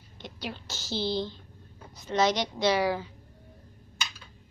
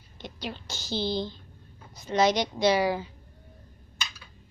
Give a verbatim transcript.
Get your key, slide it there,